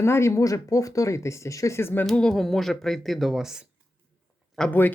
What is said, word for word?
Сценарій може повторитися, щось із минулого може прийти до вас. Або